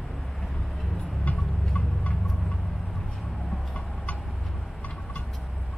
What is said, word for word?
(no speech)